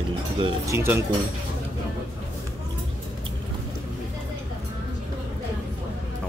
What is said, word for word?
这个金针菇，好，